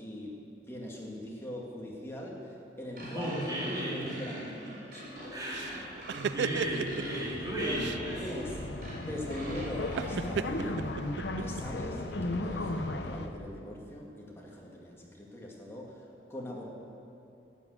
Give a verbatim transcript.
Y tienes un litigio judicial en el cual... Desde enero hasta sabes el divorcio y tu pareja lo tenía en secreto y ha estado con abogados.